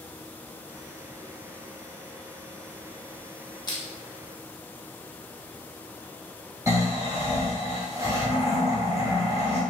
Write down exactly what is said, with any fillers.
(no speech)